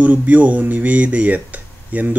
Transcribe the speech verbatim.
ಗುರುಭ್ಯೋ ನಿವೇದಯತ್ ಎಂದು